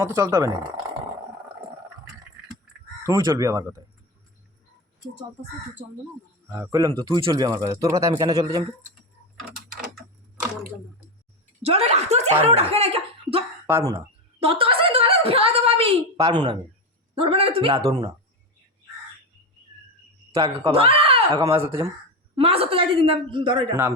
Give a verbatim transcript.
মতো চলতে হবে নাকি? তুমি চলবি আমার কথায়। হ্যাঁ করলাম তো, তুই চলবি আমার কথা। তোর কথা আমি কেন চলতে চাইবো? পারবো না, পারবো না আমি। না ধরবো না। তো আগে কবে মাছ ধরতে যাবো? মাছ ধরতে যাইতে দিন না।